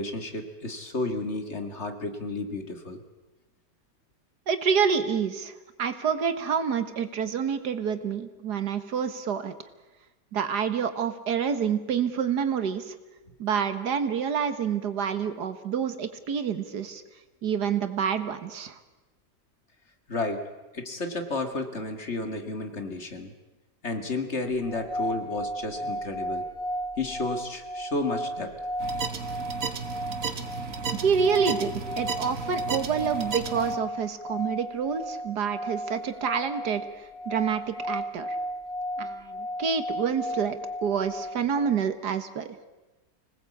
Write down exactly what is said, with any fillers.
Relationship is so unique and heartbreakingly beautiful. It really is. I forget how much it resonated with me when I first saw it. The idea of erasing painful memories, but then realizing the value of those experiences, even the bad ones. Right, it's such a powerful commentary on the human condition, and Jim Carrey in that role was just incredible. He shows so much depth. He really did. It's often overlooked because of his comedic roles, but he's such a talented dramatic actor. And Kate Winslet was phenomenal as well.